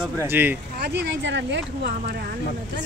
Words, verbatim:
जी आज ही नहीं, जरा लेट हुआ हमारे आने में।